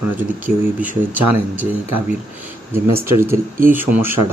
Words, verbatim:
আপনারা যদি কেউ এই বিষয়ে জানেন যে এই গাভীর যে ম্যাস্টারিজের এই সমস্যাটা